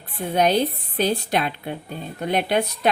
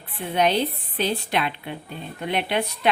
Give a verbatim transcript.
Exercise से start करते हैं। तो लेट अस स्टार्ट।